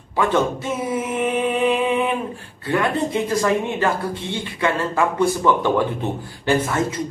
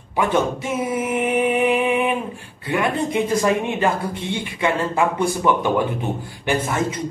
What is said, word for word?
Macam tin. Kerana kereta saya ni dah ke kiri ke kanan tanpa sebab tahu waktu tu. Dan saya cuba